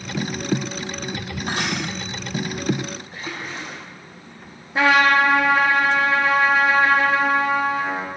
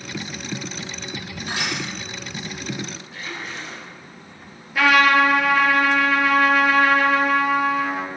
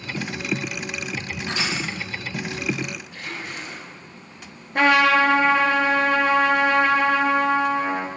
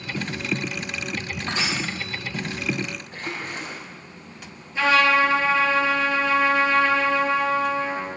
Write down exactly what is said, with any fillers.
(no speech)